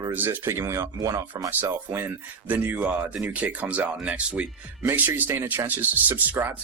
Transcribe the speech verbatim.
resist picking one up for myself when the new uh, the new kit comes out next week. Make sure you stay in the trenches. Subscribe to